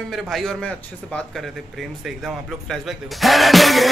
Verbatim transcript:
मेरे भाई और मैं अच्छे से बात कर रहे थे प्रेम से एकदम। आप लोग फ्लैशबैक देखो।